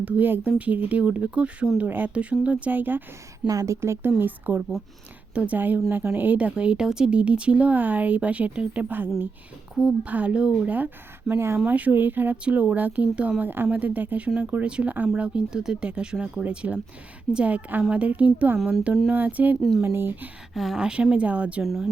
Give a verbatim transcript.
ধুয়ে একদম সিঁড়ি দিয়ে উঠবে, খুব সুন্দর, এত সুন্দর জায়গা, না দেখলে একদম মিস করব। তো যাই হোক না কারণ এই দেখো এইটা হচ্ছে দিদি ছিল আর এই পাশে একটা একটা ভাগ্নি, খুব ভালো ওরা, মানে আমার শরীর খারাপ ছিল ওরা কিন্তু আমাদের দেখাশোনা করেছিল, আমরাও কিন্তু ওদের দেখাশোনা করেছিলাম। যাক আমাদের কিন্তু আমন্ত্রণ আছে মানে আসামে যাওয়ার জন্য।